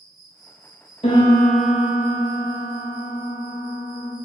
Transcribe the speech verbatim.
(no speech)